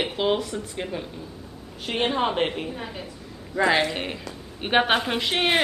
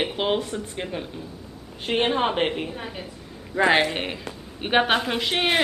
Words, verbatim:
Close to skipping. Shein haul, baby. Right. You got that from Shein.